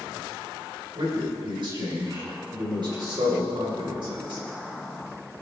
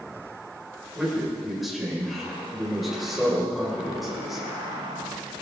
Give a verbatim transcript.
With it we exchange the most subtle confidences.